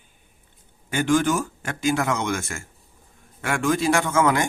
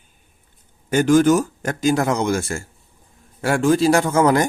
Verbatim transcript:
এই দুইটো ইয়াত তিনিটা থকা বুজাইছে। এটা দুই তিনিটা থকা মানে